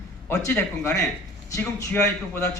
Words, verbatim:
어찌됐건 간에 지금 지아이피보다